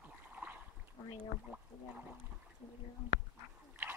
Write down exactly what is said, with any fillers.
Ой, я вот я